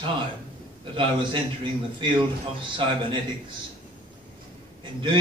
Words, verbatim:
time that I was entering the field of cybernetics. In doing